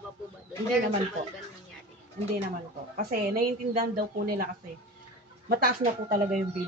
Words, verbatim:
po ba doon? Hindi naman po. Hindi naman po. Kasi naiintindihan daw po nila kasi mataas na po talaga yung bill.